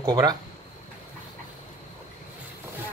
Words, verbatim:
cobrar.